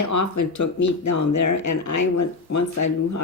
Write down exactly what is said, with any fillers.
I often took meat down there, and I went, once I knew how